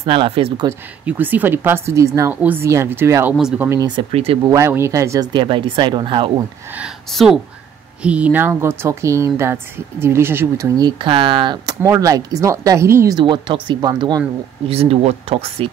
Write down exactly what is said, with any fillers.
personal affairs, because you could see for the past two days now Ozzy and Victoria are almost becoming inseparable, while Onyeka is just there by the side on her own. So he now got talking that the relationship with Onyeka, more like, it's not that he didn't use the word toxic, but I'm the one using the word toxic.